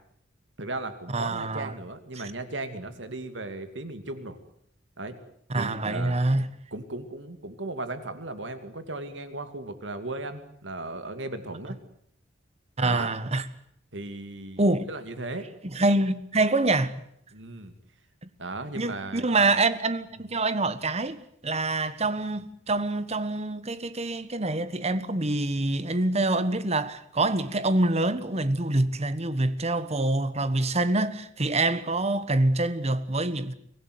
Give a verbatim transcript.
Thực ra là cũng có Nha Trang À, nữa, nhưng mà Nha Trang thì nó sẽ đi về phía miền Trung rồi. Đấy, à thì vậy ờ, hả? cũng cũng cũng cũng có một vài sản phẩm là bọn em cũng có cho đi ngang qua khu vực là quê anh là ở, ở ngay Bình Thuận á. Đó, À, thì chủ ồ, yếu là như thế. hay hay quá nhỉ. Ừ. Đó, nhưng nhưng mà nhưng mà em em em cho anh hỏi cái là trong trong trong cái cái cái cái này thì em có bị, anh theo anh biết là có những cái ông lớn của ngành du lịch là như Viettravel hoặc là Vietsun á, thì em có cạnh tranh được với những